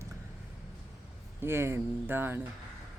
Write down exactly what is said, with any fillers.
എന്താണ്